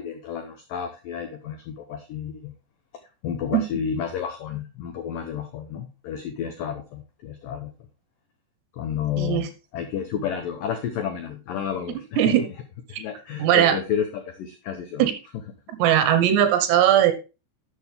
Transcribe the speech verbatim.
y le entra la nostalgia y te pones un poco así, un poco así, más de bajón, un poco más de bajón, ¿no? Pero sí, tienes toda la razón, tienes toda la razón. Cuando hay que superarlo. Ahora estoy fenomenal, ahora vamos. Bueno, prefiero estar casi, casi solo. Bueno, a mí me ha pasado de